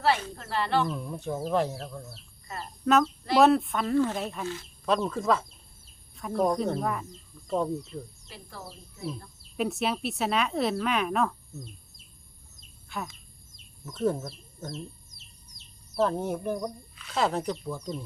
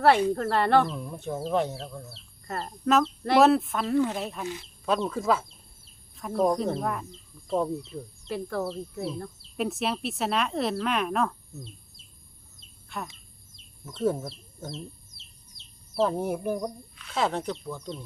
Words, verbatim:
ไหวเพิ่นว่าเนาะอืมมันสิไหวแล้วเพิ่นว่าค่ะมาบนฝันเมื่อใดคั่นฝันมันขึ้นว่านฝันขึ้นว่านต่อวีกเลยเป็นต่อวีกเลยเนาะเป็นเสียงปริศนาเอิ้นมาเนาะอืมค่ะมันขึ้นมันมันตอนนี้เรื่องมันข้ามันจะปวดตัวนี้